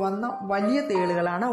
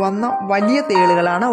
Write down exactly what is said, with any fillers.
വന്ന വലിയ തേളുകളാണ്